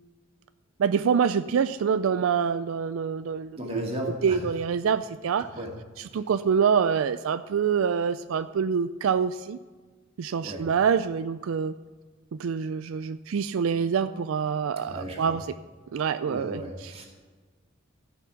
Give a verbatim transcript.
Bah, des fois, moi, je pioche justement dans ma dans dans dans le Dans les réserves? côté dans les réserves et cetera. Ouais. Surtout qu'en ce moment, heu, c'est un peu, heu, c'est un peu le chaos aussi. Je suis en Ouais. chômage et donc heu, donc je je je je puise sur les réserves pour, heu, Ouais, je pour vois. avancer. Ouais, ouais, ouais, Ouais, ouais. ouais.